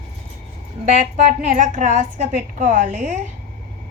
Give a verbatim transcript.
Back పార్ట్ని ఎలా క్రాస్గా పెట్టుకోవాలి.